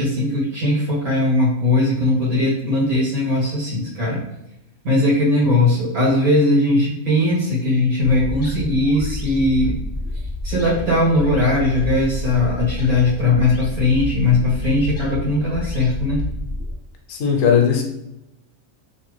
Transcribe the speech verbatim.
assim, que eu tinha que focar em alguma coisa, que eu não poderia manter esse negócio assim, cara. Mas é aquele negócio, às vezes a gente pensa que a gente vai conseguir se, se adaptar ao novo horário, jogar essa atividade pra, mais pra frente, mais pra frente, e acaba que nunca dá certo, né? Sim, cara,